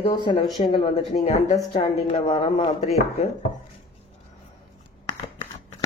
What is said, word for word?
ஏதோ சில விஷயங்கள் வந்துட்டு நீங்க அண்டர்ஸ்டாண்டிங்ல வர மாதிரி இருக்கு.